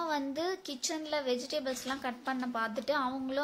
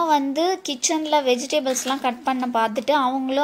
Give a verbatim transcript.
வந்து கிச்சனில் வெஜிடபிள்ஸ்லாம் கட் பண்ண பார்த்துட்டு அவங்களும்